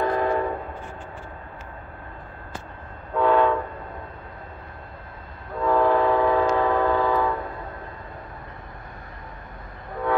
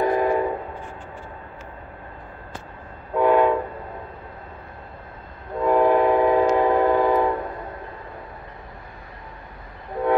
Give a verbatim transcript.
(no speech)